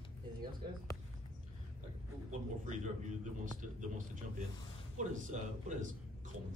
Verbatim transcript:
Anything else, guys? One more for either of you that wants to that wants to jump in. What is uh, what is Coleman